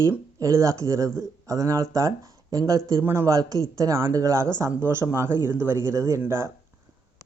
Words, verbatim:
எளிதாக்குகிறது. அதனால்தான் எங்கள் திருமண வாழ்க்கை இத்தனை ஆண்டுகளாக சந்தோஷமாக இருந்து வருகிறது என்றார்.